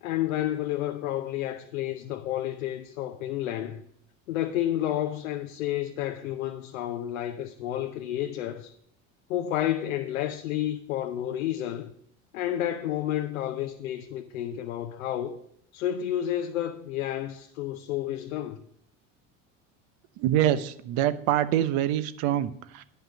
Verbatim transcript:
And when Gulliver proudly explains the politics of England, the king laughs and says that humans sound like small creatures who fight endlessly for no reason. And that moment always makes me think about how Swift uses the giants to show wisdom. Yes, that part is very strong.